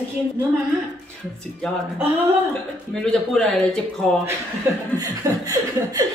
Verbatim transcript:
ครีมเนื้อม้าสุดยอดนะไม่รู้จะพูดอะไรเลยเจ็บคอ